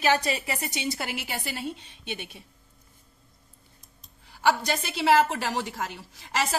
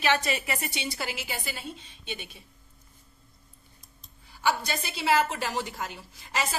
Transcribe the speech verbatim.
क्या कैसे चेंज करेंगे कैसे नहीं, ये देखिए। अब जैसे कि मैं आपको डेमो दिखा रही हूं, ऐसा